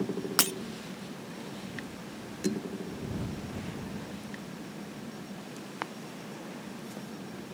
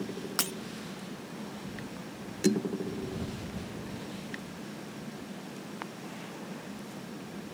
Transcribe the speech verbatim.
(no speech)